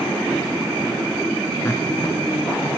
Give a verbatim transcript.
(no speech)